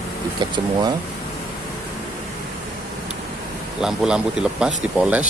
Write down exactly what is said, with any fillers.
ikat semua. Lampu-lampu dilepas, dipoles.